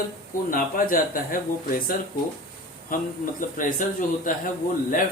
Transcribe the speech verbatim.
को नापा जाता है वो प्रेशर को हम मतलब प्रेशर जो होता है वो लेफ्ट